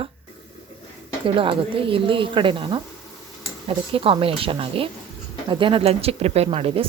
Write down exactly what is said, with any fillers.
ತೆಳು ಆಗುತ್ತೆ. ಇಲ್ಲಿ ಈ ಕಡೆ ನಾನು ಅದಕ್ಕೆ ಕಾಂಬಿನೇಷನ್ ಆಗಿ ಮಧ್ಯಾಹ್ನದ ಲಂಚಿಗೆ ಪ್ರಿಪೇರ್ ಮಾಡಿದೆ